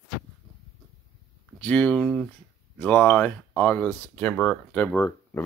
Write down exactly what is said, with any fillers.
June, July, August, September, October, November.